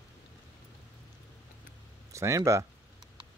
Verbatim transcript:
Stand by.